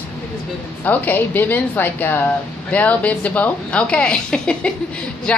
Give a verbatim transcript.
I think it's Bivens. Okay, Bivens, like uh, Belle Biv DeVoe. Okay.